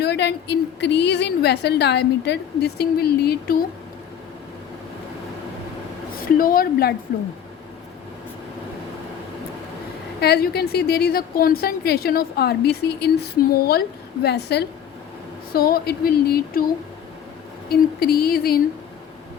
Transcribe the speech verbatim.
and increase in vessel diameter, this thing will lead to slower blood flow. As you can see, there is a concentration of R B C in small vessel, so it will lead to increase in